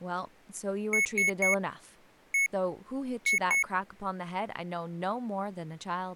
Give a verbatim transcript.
Well, so you were treated ill enough. Though who hit you that crack upon the head, I know no more than a child